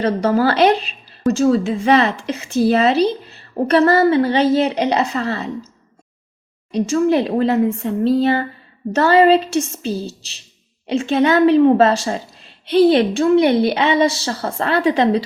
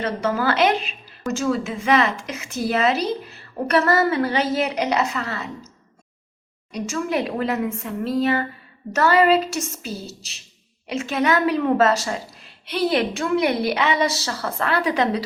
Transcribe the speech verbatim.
الضمائر، وجود ذات اختياري، وكمان منغير الأفعال. الجملة الأولى منسميها direct speech، الكلام المباشر. هي الجملة اللي قالها الشخص عادة